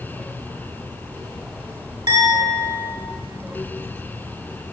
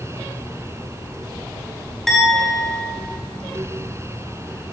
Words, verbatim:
(no speech)